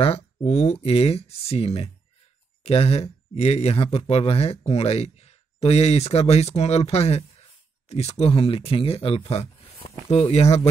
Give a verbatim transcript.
ओ ए सी में क्या है, ये यहाँ पर पड़ रहा है कोण आई, तो ये इसका बहिष्कोण अल्फा है, इसको हम लिखेंगे अल्फा। तो यहाँ